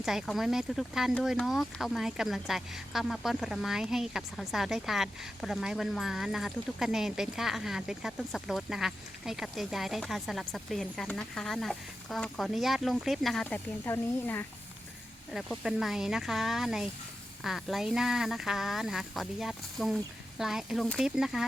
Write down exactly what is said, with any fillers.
ใจของแม่แม่ทุกๆท่านด้วยเนาะเข้ามาให้กำลังใจเข้ามาป้อนผลไม้ให้กับสาวๆได้ทานผลไม้หวานๆนะคะทุกๆคะแนนเป็นค่าอาหารเป็นค่าต้นสับปะรดนะคะให้กับยายๆได้ทานสลับสับเปลี่ยนกันนะคะนะก็ขออนุญาตลงคลิปนะคะแต่เพียงเท่านี้นะแล้วพบกันใหม่นะคะในไลฟ์หน้านะคะนะคะขออนุญาตลงไลฟ์ลงคลิปนะคะ